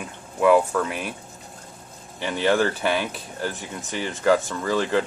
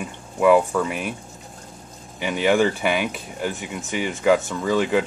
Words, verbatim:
well for me. And the other tank, as you can see, has got some really good